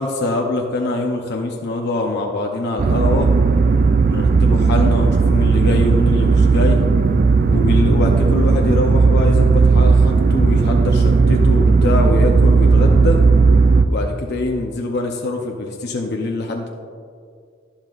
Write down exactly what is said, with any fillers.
بس هقابلك أنا يوم الخميس نقعدوا مع بعضينا على القهوة ونرتبوا حالنا ونشوف مين اللي جاي ومين اللي مش جاي. وبال- وبعد كده كل واحد يروح بقى يظبط ح- حاجته ويحضر شنطته وبتاع وياكل ويتغدى. وبعد كده ايه ننزلوا بقى نسهروا في البلاي ستيشن بالليل لحد